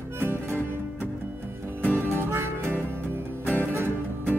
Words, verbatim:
(no speech)